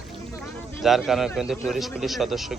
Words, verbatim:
যার কারণে কিন্তু টুরিস্ট পুলিশ সদস্য